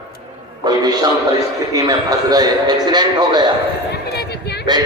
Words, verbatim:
कोई विषम परिस्थिति में फंस गए, एक्सीडेंट हो गया,